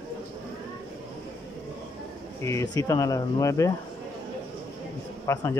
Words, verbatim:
y citan a las nueve, pasan ya